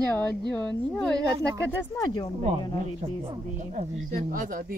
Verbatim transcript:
Ja, adjon. Jaj, hát neked ez nagyon bejön a ribizli. Az a